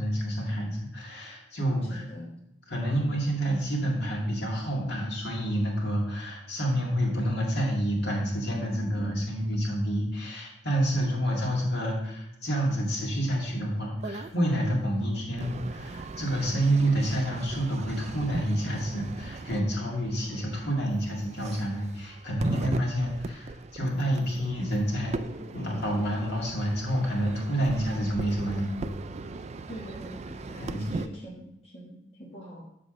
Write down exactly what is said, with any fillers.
生生孩子，就是的。可能因为现在基本盘比较浩大，所以那个上面会不那么在意短时间的这个生育率降低。但是如果照这个这样子持续下去的话，Hola。未来的某一天，这个生育率的下降速度会突然一下子远超预期，就突然一下子掉下来，可能你会发现，就那一批人在老老完老死完之后，可能突然一下子就没什么人。对对对，挺挺挺挺不好。